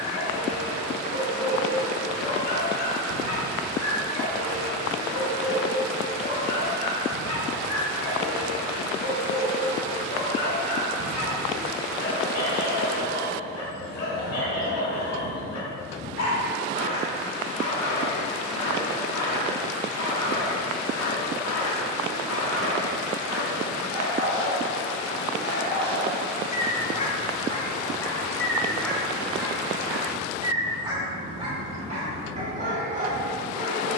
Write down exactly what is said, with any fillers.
(no speech)